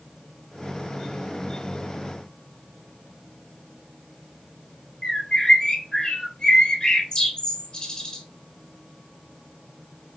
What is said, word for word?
(no speech)